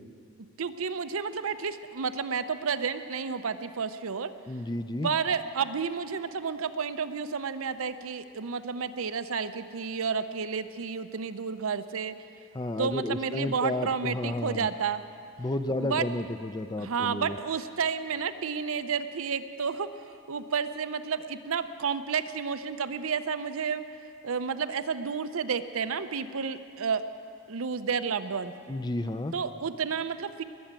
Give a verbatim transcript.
क्योंकि मुझे मतलब एटलीस्ट मतलब मैं तो प्रेजेंट नहीं हो पाती फॉर श्योर, जी, जी। पर अभी मुझे मतलब उनका पॉइंट ऑफ व्यू समझ में आता है कि मतलब मैं तेरह साल की थी और अकेले थी उतनी दूर घर से, हाँ, तो अगर मतलब उस मेरे लिए टाइम पे बहुत आप ट्रॉमेटिक हो हाँ, जाता। बहुत ज़्यादा बट ड्रामेटिक हो जाता आपके हाँ, बट लिए। उस टाइम में ना टीनेजर थी एक तो ऊपर से मतलब इतना कॉम्प्लेक्स इमोशन कभी भी ऐसा मुझे अ, मतलब ऐसा दूर से देखते हैं ना people lose their loved ones, जी हाँ। तो उतना मतलब